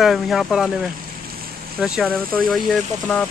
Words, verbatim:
यहाँ पर आने में, रशिया आने में। तो वही ये अपना